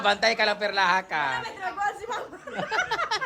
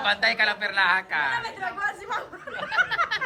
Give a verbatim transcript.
Bantay ka lang perlaha ka.